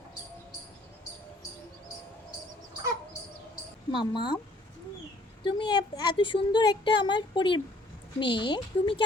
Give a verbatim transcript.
মাম্মা, তুমি এত সুন্দর একটা আমার পরীর মেয়ে, তুমি